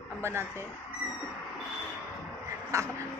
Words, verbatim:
हम बनाते हैं।